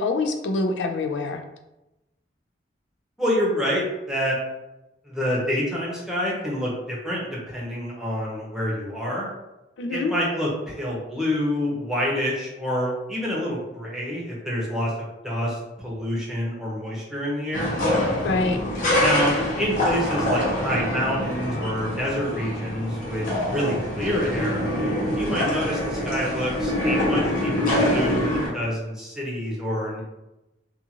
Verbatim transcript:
Always blue everywhere. Well, you're right that the daytime sky can look different depending on where you are. It Hmm. might look pale blue, whitish, or even a little gray if there's lots of dust, pollution, or moisture in the air. Right. Now, in places like high mountains or desert regions with really clear air, you might notice the sky looks a much deeper blue than it does in cities or